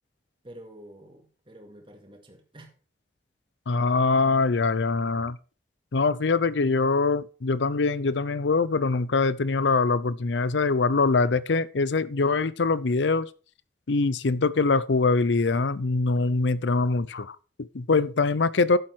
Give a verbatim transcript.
pero, pero me parece más chévere. Ah, ya, ya. No, fíjate que yo, yo también, yo también juego, pero nunca he tenido la, la oportunidad esa de jugarlo. La verdad es que ese, yo he visto los videos y siento que la jugabilidad no me trama mucho. Pues también más que todo